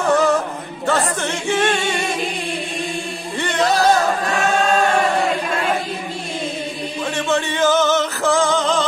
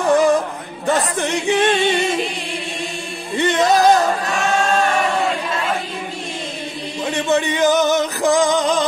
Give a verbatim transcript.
दस्तगीर बड़ी बड़ी